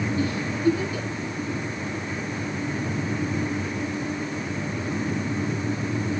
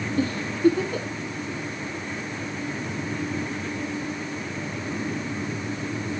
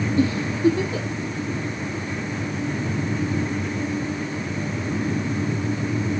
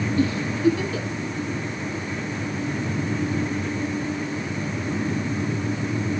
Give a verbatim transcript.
(no speech)